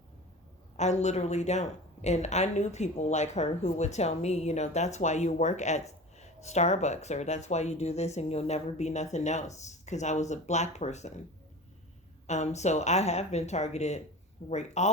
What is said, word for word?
I literally don't. And I knew people like her who would tell me, you know, that's why you work at Starbucks, or that's why you do this and you'll never be nothing else, because I was a black person. Um, so I have been targeted right all